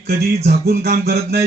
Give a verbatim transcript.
कधी झाकून काम करत नाही.